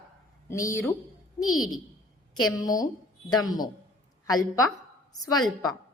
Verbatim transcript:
ನೀರು, ನೀಡಿ. ಕೆಮ್ಮು, ದಮ್ಮು. ಅಲ್ಪ, ಸ್ವಲ್ಪ.